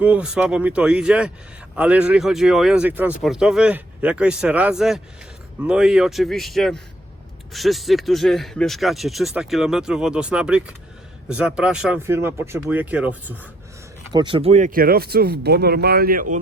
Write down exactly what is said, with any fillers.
Tu słabo mi to idzie, ale jeżeli chodzi o język transportowy, jakoś se radzę. No i oczywiście wszyscy, którzy mieszkacie trzysta kilometrów od Osnabrück, zapraszam, firma potrzebuje kierowców. Potrzebuje kierowców, bo normalnie u